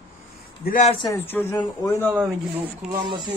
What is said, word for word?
Dilerseniz çocuğun oyun alanı gibi kullanmasını